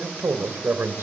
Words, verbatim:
Governed